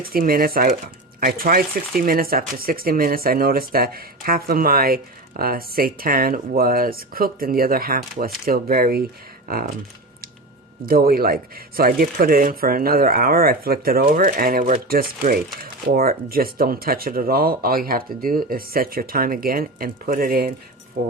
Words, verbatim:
sixty minutes. I I tried sixty minutes. After sixty minutes, I noticed that half of my uh, seitan was cooked and the other half was still very um, doughy-like. So I did put it in for another hour. I flipped it over and it worked just great. Or just don't touch it at all. All you have to do is set your time again and put it in for